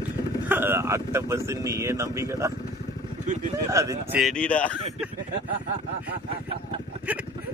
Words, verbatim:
Octopus நீ ஏன் நம்பிக்கடா? அது செடிடா.